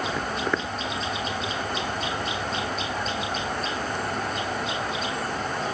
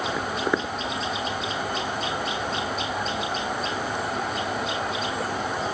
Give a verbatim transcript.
(no speech)